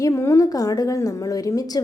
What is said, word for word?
ഈ മൂന്ന് കാർഡുകൾ നമ്മൾ ഒരുമിച്ച്